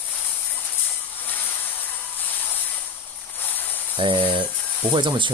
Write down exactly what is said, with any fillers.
呃，不会这么脆。